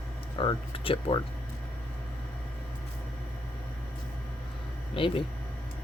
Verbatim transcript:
or chipboard. Maybe.